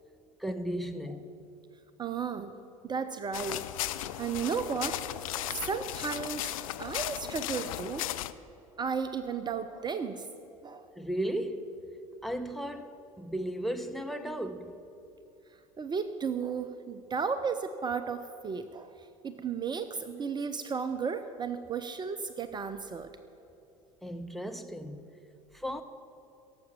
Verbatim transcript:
Ah, that's right. And you know what? Sometimes I struggle too. I even doubt things. Really? I thought believers never doubt. We do. Doubt is a part of faith. It makes belief stronger when questions get answered. Interesting. For